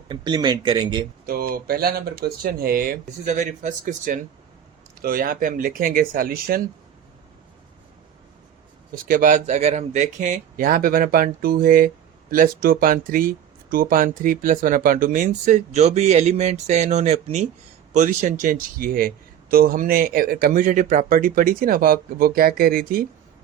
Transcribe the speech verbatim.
Implement करेंगे। तो पहला नंबर क्वेश्चन है, this is a very first question. तो यहाँ पे हम लिखेंगे सॉल्यूशन। उसके बाद अगर हम देखें यहाँ पे वन अपॉइंट टू है plus two upon three, to upon three plus one upon two, means जो भी एलिमेंट्स है इन्होंने अपनी पोजीशन चेंज की है। तो हमने कम्यूटेटिव प्रॉपर्टी पढ़ी थी ना, वो, वो क्या कह रही थी